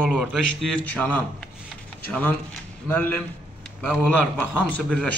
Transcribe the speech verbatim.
Orada işləyir Kənan, Kənan müəllim və onlar, bax, hamısı birləşir.